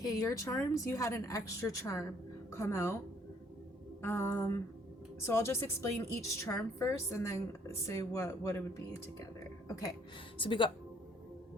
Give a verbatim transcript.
Okay, your charms, you had an extra charm come out. Um, so I'll just explain each charm first and then say what, what it would be together. Okay, so we got